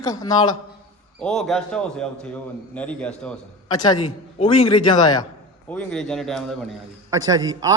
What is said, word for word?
ਨਾਲ ਉਹ guest house ਆ ਉੱਥੇ, ਉਹ ਨਹਿਰੀ ਗੈਸਟ ਹਾਊਸ। ਅੱਛਾ ਜੀ, ਉਹ ਵੀ ਅੰਗਰੇਜ਼ਾਂ ਦਾ ਆ? ਉਹ ਵੀ ਅੰਗਰੇਜ਼ਾਂ ਦੇ ਟਾਈਮ ਦਾ ਬਣਿਆ ਜੀ। ਅੱਛਾ ਜੀ।